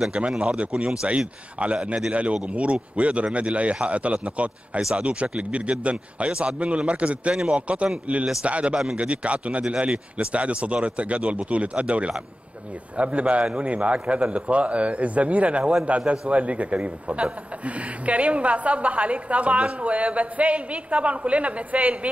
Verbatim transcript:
كمان النهارده يكون يوم سعيد على النادي الاهلي وجمهوره، ويقدر النادي الاهلي يحقق ثلاث نقاط هيساعدوه بشكل كبير جدا، هيصعد منه للمركز الثاني مؤقتا للاستعاده بقى من جديد كعادته النادي الاهلي لاستعاده صداره جدول بطوله الدوري العام. جميل. قبل ما ننهي معاك هذا اللقاء الزميله نهواند عندها سؤال ليك يا كريم، اتفضل. كريم بصبح عليك طبعا وبتفائل بيك طبعا، كلنا بنتفائل بيك.